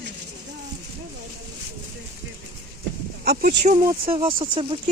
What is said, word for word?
А по чому це у вас оце букет?